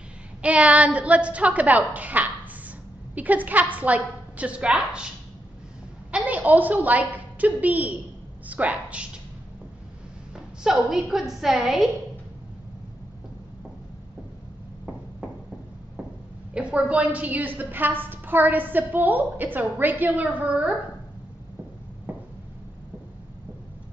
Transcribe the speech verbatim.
And let's talk about cats, because cats like to scratch, and they also like to be scratched. So we could say, if we're going to use the past participle, it's a regular verb.